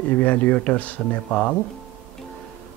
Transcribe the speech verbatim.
Evaluators Nepal.